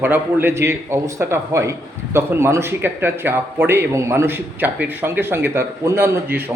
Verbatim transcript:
ধরা পড়লে যে অবস্থাটা হয় তখন মানসিক একটা চাপ পড়ে এবং মানসিক চাপের সঙ্গে সঙ্গে তার অন্যান্য যে